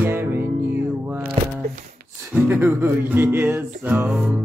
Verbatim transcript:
scaring you were two years old.